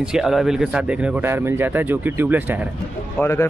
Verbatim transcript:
इसके alloy wheel के साथ देखने को टायर मिल जाता है जो कि ट्यूबलेस टायर है। और अगर